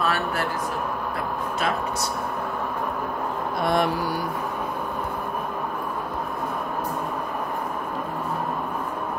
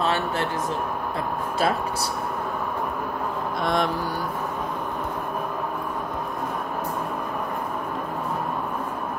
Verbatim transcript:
That is a, a duct. Um,